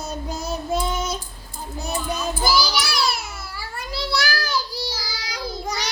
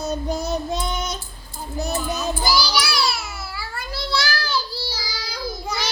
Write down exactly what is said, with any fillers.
baby, baby, baby.